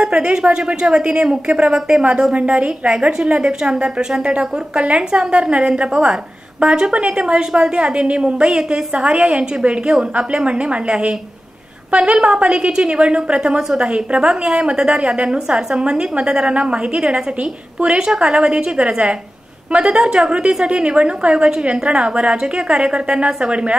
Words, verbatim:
प्रदेश भाजपच्या वतीने मुख्य प्रवक्ते माधव भंडारी, रायगड जिल्हाध्यक्ष आमदार प्रशांत ठाकूर, कल्याणचे आमदार नरेंद्र पवार, भाजप नेते महेश बालदी आदींनी मुंबई येथे सहारिया यांची भेट घेऊन आपले म्हणणे मांडले आहे। पनवेल महापालिकेची निवडणूक प्रथमच होत आहे। प्रभागनिहाय मतदार याद्यांनुसार संबंधित मतदारांना माहिती देण्यासाठी पुरेशा कालावधीची गरज आहे। मतदार जागृतीसाठी निवडणूक आयोगाची यंत्रणा व राजकीय कार्यकर्त्यांना सवड मिळावी